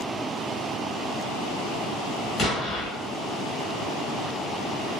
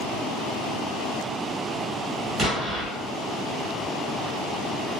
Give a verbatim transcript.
(no speech)